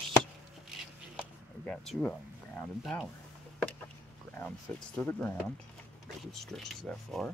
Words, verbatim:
We've got two of them, ground and power. Ground fits to the ground because it stretches that far.